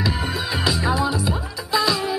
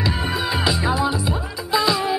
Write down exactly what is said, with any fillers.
I wanna